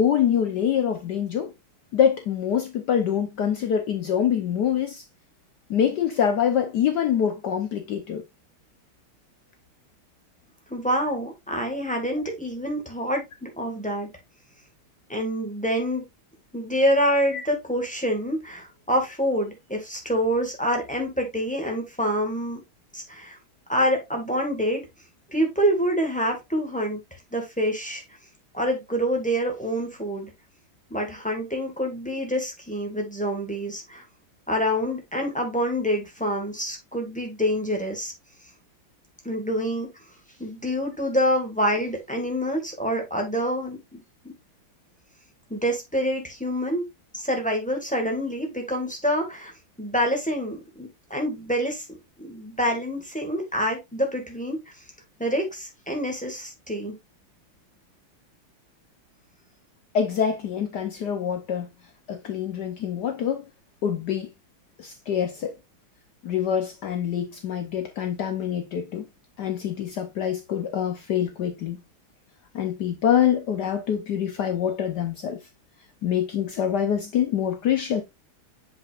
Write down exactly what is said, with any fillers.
whole new layer of danger that most people don't consider in zombie movies, making survival even more complicated. Wow, I hadn't even thought of that. And then there are the question of food. If stores are empty and farms are abundant, people would have to hunt the fish or grow their own food. But hunting could be risky with zombies around, and abandoned farms could be dangerous doing due to the wild animals or other desperate human. Survival suddenly becomes the balancing and balis- balancing act the between risks and necessity. Exactly, and consider water. A clean drinking water would be scarce. Rivers and lakes might get contaminated too, and city supplies could uh, fail quickly. And people would have to purify water themselves, making survival skill more crucial.